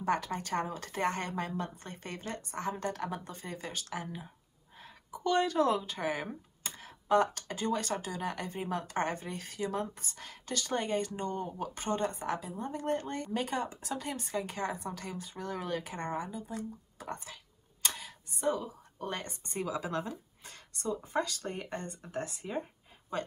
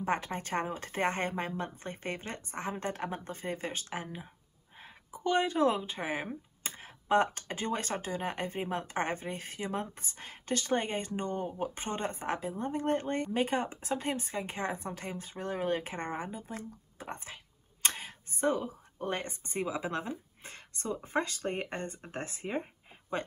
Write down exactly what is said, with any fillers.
back to my channel. Today I have my monthly favourites. I haven't did a monthly favourites in quite a long time, but I do want to start doing it every month or every few months, just to let you guys know what products that I've been loving lately. Makeup, sometimes skincare, and sometimes really really kind of random things, but that's fine. So let's see what I've been loving. So firstly is this here, which